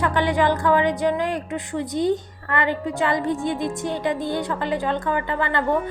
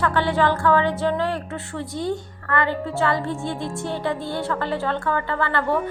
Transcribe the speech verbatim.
সকালে জলখাবারের জন্য একটু সুজি আর একটু চাল ভিজিয়ে দিচ্ছি, এটা দিয়ে সকালে জলখাবারটা বানাবো।